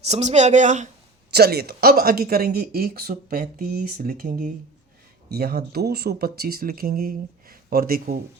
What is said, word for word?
समझ में आ गया? चलिए तो अब आगे करेंगे। एक सौ पैंतीस लिखेंगे, यहाँ दो सौ पच्चीस लिखेंगे और देखो